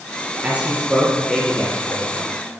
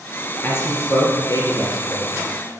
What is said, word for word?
As he spoke, Davy left the room.